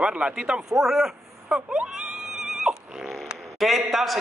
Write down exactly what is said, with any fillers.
La tita en fuera. ¿Qué tal, señor?